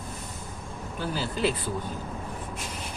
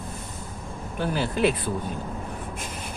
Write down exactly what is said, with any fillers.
เรื่องเนี่ยคือเลขศูนย์